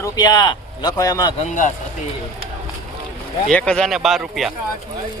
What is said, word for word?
રૂપિયા લખો એમાં ગંગા સતી એક હજાર ને બાર રૂપિયા